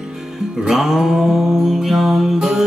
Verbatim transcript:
让